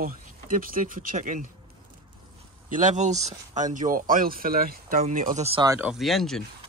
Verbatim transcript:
dipstick for checking your levels and your oil filler down the other side of the engine.